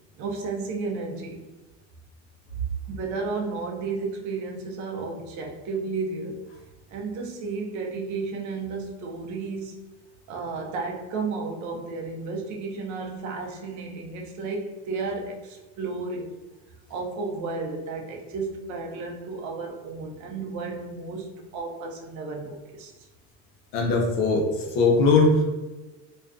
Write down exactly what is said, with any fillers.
of sensing energy. Whether or not these experiences are objectively real, and the safe dedication and the stories uh, that come out of their investigation are fascinating. It's like they are exploring of a world that exists parallel to our own and what most of us never noticed. And the fo- folklore